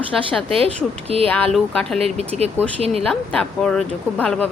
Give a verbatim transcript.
মশলার সাথে শুটকি, আলু, কাঁঠালের বিচিকে কষিয়ে নিলাম। তারপর খুব ভালোভাবে